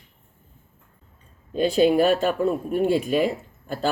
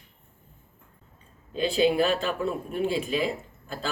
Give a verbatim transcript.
या शेंगा आता आपण उकडून घेतल्या आहेत. आता